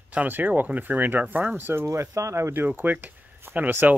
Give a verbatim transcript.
Thomas here, welcome to Free Range Art Farm. So I thought I would do a quick kind of a sell